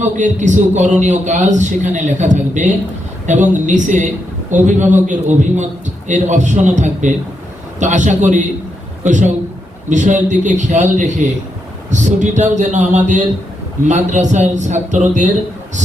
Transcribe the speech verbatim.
অভিভাবকের কিছু করণীয় কাজ সেখানে লেখা থাকবে এবং নিচে অভিভাবকের অভিমত এর অপশনও থাকবে। তো আশা করি ওইসব বিষয়ের দিকে খেয়াল রেখে ছুটিটাও যেন আমাদের মাদ্রাসার ছাত্রদের